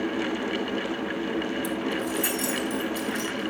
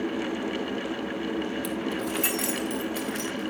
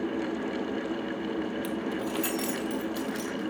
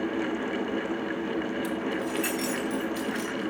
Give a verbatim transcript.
(no speech)